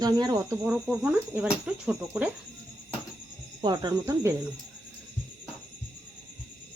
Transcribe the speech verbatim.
তো আমি আর অত বড় করব না, এবার একটু ছোট করে পরোটার মতন বেলে নেব।